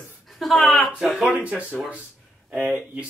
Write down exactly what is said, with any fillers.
uh, so according to a source, uh, you